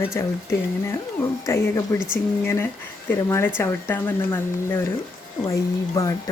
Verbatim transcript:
ചവിട്ടി അങ്ങനെ കൈയൊക്കെ പിടിച്ചിങ്ങനെ തിരമാല ചവിട്ടാൻ തന്നെ നല്ലൊരു വൈബാട്ടോ.